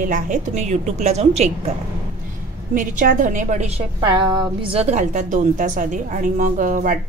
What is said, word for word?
आहे, तुम्ही यूट्यूबला जाऊन चेक करा। मिरच्या, धने, बडीशेप भिजत घालतात दोन तास आधी आणि मग वाट